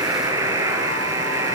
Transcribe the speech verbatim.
(no speech)